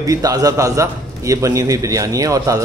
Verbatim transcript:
भी ताज़ा ताज़ा ये बनी हुई बिरयानी है और ताज़ा